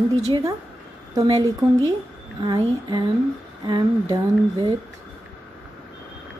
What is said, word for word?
दीजिएगा। तो मैं लिखूँगी I am am done with